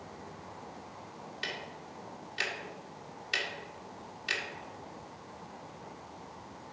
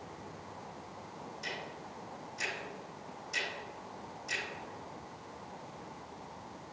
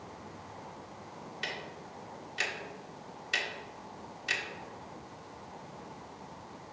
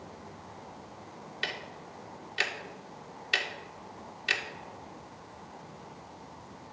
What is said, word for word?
(no speech)